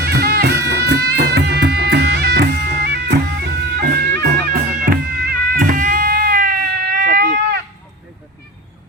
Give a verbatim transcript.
(no speech)